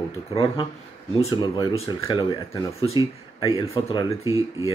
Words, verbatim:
وتكرارها. موسم الفيروس الخلوي التنفسي أي الفترة التي